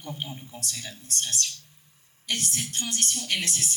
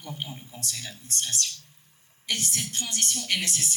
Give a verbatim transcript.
comme dans le conseil d'administration. Et cette transition est nécessaire.